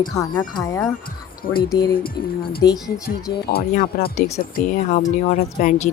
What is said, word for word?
खाना खाया, थोड़ी देर देखी चीज़ें, और यहाँ पर आप देख सकते हैं हमने और हस्बैंड जी